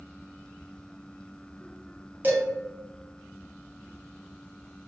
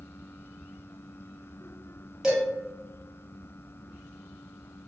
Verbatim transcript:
(no speech)